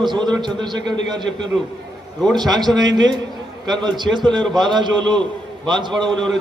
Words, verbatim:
సోదరుడు చంద్రశేఖర్ రెడ్డి గారు చెప్పారు రోడ్ శాంక్షన్ అయింది కానీ వాళ్ళు చేస్తలేరు. బాలాజీ వాళ్ళు బాన్స్వాడ వాళ్ళు